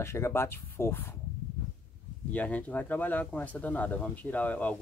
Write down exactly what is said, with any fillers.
Chega, bate fofo. E a gente vai trabalhar com essa danada. Vamos tirar algum